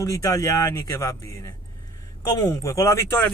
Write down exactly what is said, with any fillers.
gli italiani, che va bene. Comunque, con la vittoria